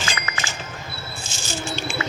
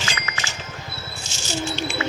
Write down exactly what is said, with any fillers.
(no speech)